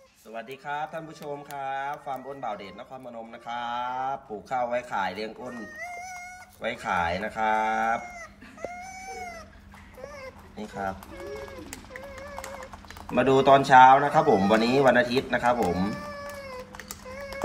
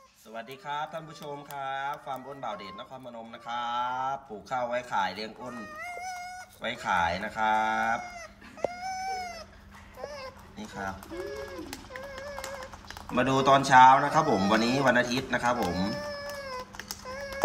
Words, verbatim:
สวัสดีครับท่านผู้ชมครับฟาร์มอ้นบ่าวเดชนครพนมนะครับปลูกข้าวไว้ขายเลี้ยงอ้นไว้ขายนะครับนี่ครับมาดูตอนเช้านะครับผมวันนี้วันอาทิตย์นะครับผม